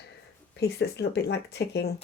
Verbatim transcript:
piece that's a little bit like ticking.